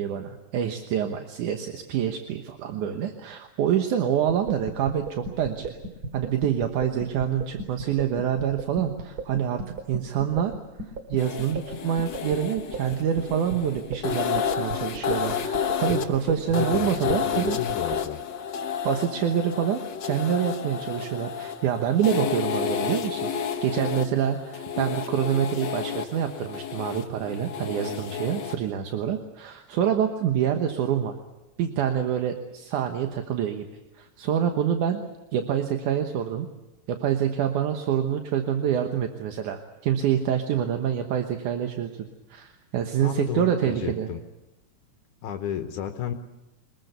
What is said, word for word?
bana. H T M L, C S S, P H P falan böyle. O yüzden o alanda rekabet çok bence. Hani bir de yapay zekanın çıkmasıyla beraber falan hani artık insanlar yazılımda tutmaya yerine kendileri falan böyle bir şeyler yapmaya çalışıyorlar. Tabii profesyonel olmasa da basit şeyleri falan kendileri yapmaya çalışıyorlar. Ya ben bile bakıyorum orada, biliyor musun? Geçen mesela ben bu kronometreyi başkasına yaptırmıştım abi parayla. Hani yazılımcıya freelance olarak. Sonra baktım bir yerde sorun var. Bir tane böyle saniye takılıyor gibi. Sonra bunu ben yapay zekaya sordum. Yapay zeka bana sorunu çözmemde yardım etti mesela. Kimseye ihtiyaç duymadan ben yapay zeka ile çözdüm. Yani sizin Tam da sektör onu de tehlikede. diyecektim. Abi zaten